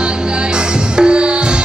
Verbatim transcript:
(no speech)